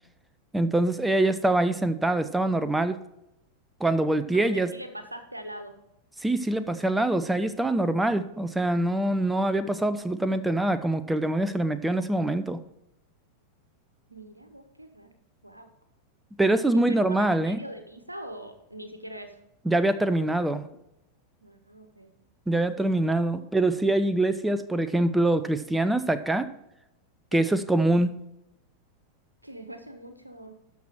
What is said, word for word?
Entonces ella ya estaba ahí sentada, estaba normal. Cuando volteé, ya, Sí le pasaste al lado. sí, sí le pasé al lado, o sea, ahí estaba normal, o sea, no, no había pasado absolutamente nada, como que el demonio se le metió en ese momento. Mira, vos qué raro. Wow. Pero eso es muy ¿Y ya había normal, ¿eh? salido de misa o ni siquiera eso? Ya había terminado, Ah, ok. ya había terminado. Pero sí hay iglesias, por ejemplo, cristianas acá, que eso es común. Sí, me parece mucho.